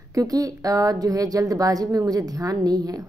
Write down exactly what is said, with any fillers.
क्योंकि जो है जल्दबाजी में मुझे ध्यान नहीं है,